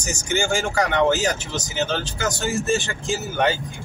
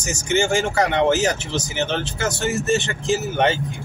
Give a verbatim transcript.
Se inscreva aí no canal aí, ativa o sininho das notificações e deixa aquele like.